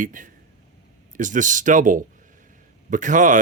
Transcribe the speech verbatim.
is the stubble, because